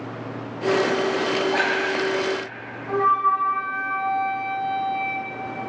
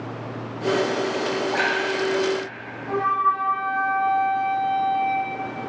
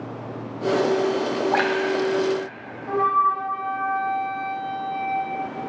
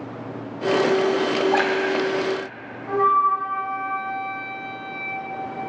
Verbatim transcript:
(no speech)